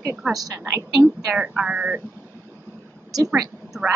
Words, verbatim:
Good question. I think there are different threats